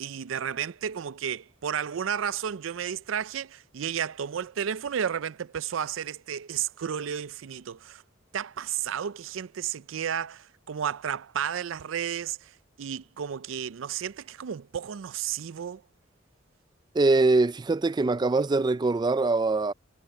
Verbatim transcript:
Y de repente como que por alguna razón yo me distraje y ella tomó el teléfono y de repente empezó a hacer este scrolleo infinito. ¿Te ha pasado que gente se queda como atrapada en las redes y como que no sientes que es como un poco nocivo? Eh, fíjate que me acabas de recordar a